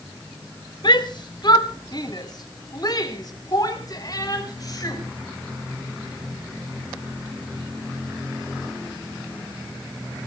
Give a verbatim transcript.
Mister Penis, please point and shoot.